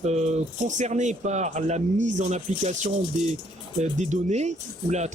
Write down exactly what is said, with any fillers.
euh, concernés par la mise en application des, euh, des données ou la